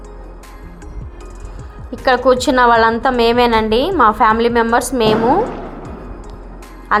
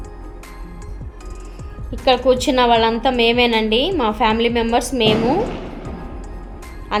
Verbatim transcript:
ఇక్కడ కూర్చున్న వాళ్ళంతా మేమేనండి, మా ఫ్యామిలీ మెంబర్స్ మేము.